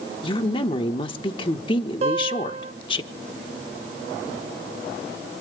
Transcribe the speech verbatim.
Your memory must be conveniently short, Chip.